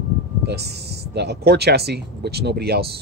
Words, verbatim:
the, the Accord chassis, which nobody else